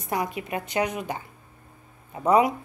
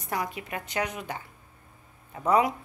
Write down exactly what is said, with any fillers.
estão aqui para te ajudar, tá bom?